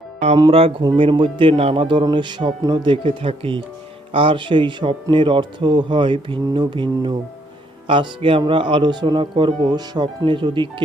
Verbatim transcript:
আমরা ঘুমের মধ্যে নানা ধরনের স্বপ্ন দেখে থাকি, আর সেই স্বপ্নের অর্থ হয় ভিন্ন ভিন্ন। আজকে আমরা আলোচনা করব স্বপ্নে যদি